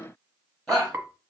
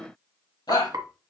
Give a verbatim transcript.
Ah!